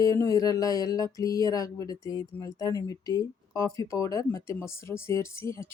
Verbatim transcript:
ಏನೂ ಇರಲ್ಲ, ಎಲ್ಲ ಕ್ಲಿಯರ್ ಆಗಿಬಿಡುತ್ತೆ. ಇದ್ಮೇಲೆ ತಾನೇ ಮಿಟ್ಟಿ ಕಾಫಿ ಪೌಡರ್ ಮತ್ತು ಮೊಸರು ಸೇರಿಸಿ ಹಚ್ಚಿ